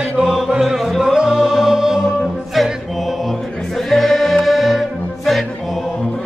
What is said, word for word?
Comme le radeau, c'est du monde, c'est